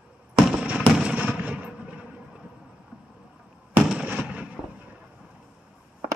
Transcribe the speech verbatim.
(no speech)